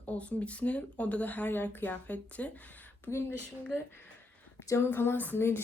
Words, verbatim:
olsun bitsin dedim. Odada her yer kıyafetti. Bugün de şimdi camı falan silmeyi